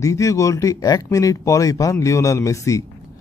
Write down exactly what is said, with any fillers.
দ্বিতীয় গোলটি এক মিনিট পরেই পান লিওনেল মেসি।